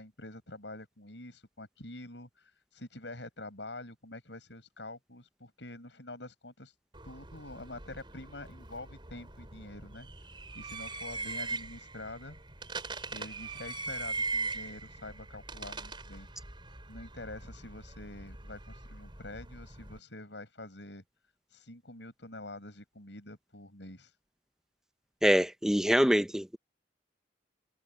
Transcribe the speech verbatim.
a empresa trabalha com isso, com aquilo, se tiver retrabalho, como é que vai ser os cálculos, porque no final das contas, tudo, a matéria-prima envolve tempo e dinheiro, né? E se não for bem administrada, ele diz que é esperado que o engenheiro saiba calcular muito bem. Não interessa se você vai construir um prédio ou se você vai fazer cinco mil toneladas de comida por mês. É, e realmente,